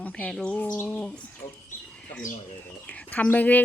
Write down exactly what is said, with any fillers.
ของแท้ลูกคำเล็ก